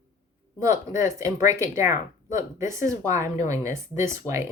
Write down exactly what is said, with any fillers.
look, this, and break it down. Look, this is why I'm doing this this way.